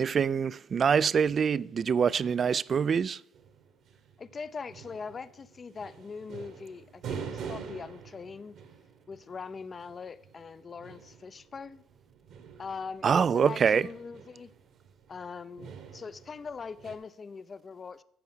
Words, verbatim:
Anything nice lately? Did you watch any nice movies? I did actually. I went to see that new movie, I think it was called The Untrained, with Rami Malek and Lawrence Fishburne. Um, oh, okay. Movie. Um, so it's kind of like anything you've ever watched